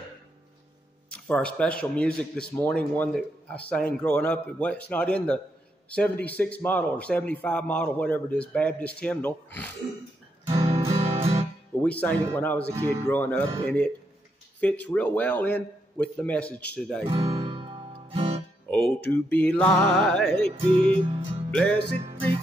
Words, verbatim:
for our special music this morning, one that I sang growing up. It's not in the seventy-six model or seventy-five model, whatever it is, Baptist hymnal. But we sang it when I was a kid growing up, and it fits real well in with the message today. Oh, to be like the blessed